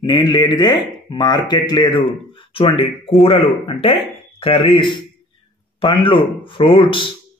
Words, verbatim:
నేను లేనిదే మార్కెట్ లేదు. చూడండి, కూరలు అంటే కర్రీస్, పండ్లు ఫ్రూట్స్,